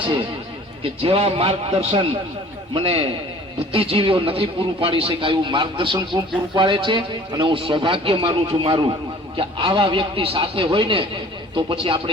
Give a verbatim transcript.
છે કે જેવા માર્ગદર્શન મને બુદ્ધિજીવીઓ નથી પૂરું પાડી શક્યા એવું માર્ગદર્શન કોણ પૂરું પાડે છે અને હું સૌભાગ્ય માનું છું મારું કે આવા વ્યક્તિ સાથે હોય ને તો પછી આપણે